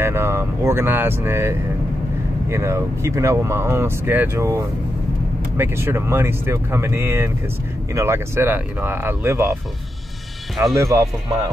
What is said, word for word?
and um, organizing it, and you know, keeping up with my own schedule, and making sure the money's still coming in, because you know, like I said, I you know I, I live off of I live off of my